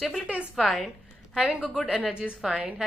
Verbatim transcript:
Stability is fine. Having a good energy is fine.